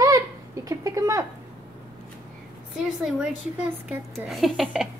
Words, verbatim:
You can pick them up. Seriously, where'd you guys get this?